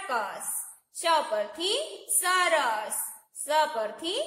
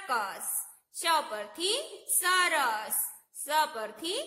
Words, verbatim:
circus श परथी सरस स परथी